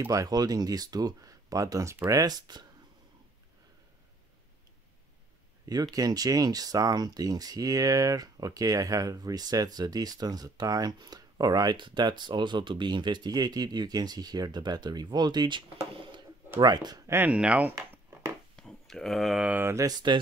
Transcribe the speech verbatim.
by holding these two buttons pressed, you can change some things here. Okay, I have reset the distance, the time. Alright, that's also to be investigated. You can see here the battery voltage. Right, and now uh, let's test